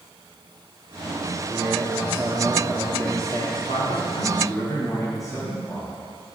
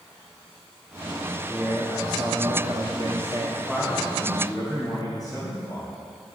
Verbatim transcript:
Every morning at seven o'clock.